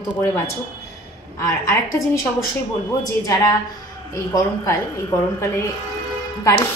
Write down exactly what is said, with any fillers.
তো করে বাঁচো। আর আরেকটা জিনিস অবশ্যই বলবো যে যারা এই গরমকাল এই গরমকালে গাড়ি